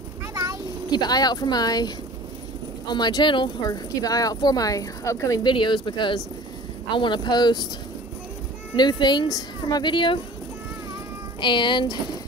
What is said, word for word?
Bye bye. Keep an eye out for my on my channel, or keep an eye out for my upcoming videos, because I want to post new things for my video. And